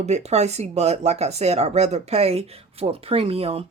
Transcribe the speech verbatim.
a bit pricey, but like I said, I'd rather pay for premium